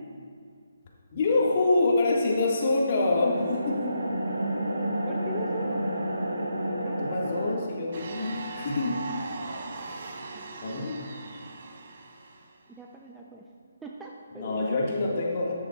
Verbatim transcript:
¡Yujú! Ahora sí, dos uno. ¿Por qué dos uno? Tú vas dos y yo voy uno. Ya para la pues. No, yo aquí lo tengo.